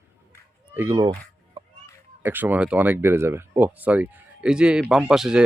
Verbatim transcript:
এগুলো একসময় হয়তো অনেক বেড়ে যাবে। ও সরি, এই যে বাম পাশে যে